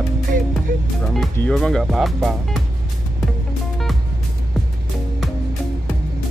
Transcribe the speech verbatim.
Kurang video emang nggak apa-apa.